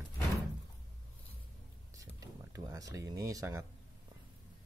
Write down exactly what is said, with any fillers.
Jadi madu asli ini sangat